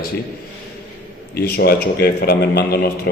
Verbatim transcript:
así, y eso ha hecho que fuera mermando nuestro